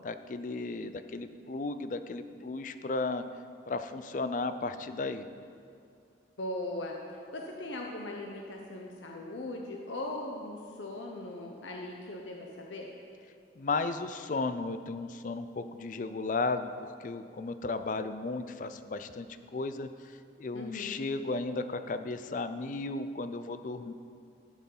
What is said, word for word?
daquele daquele plug, daquele plus para para funcionar a partir daí. Boa. Você tem alguma limitação de saúde ou do sono ali que eu deva saber? Mais o sono, eu tenho um sono um pouco desregulado, porque eu como eu trabalho muito, faço bastante coisa, eu Uhum. chego ainda com a cabeça a mil quando eu vou dormir.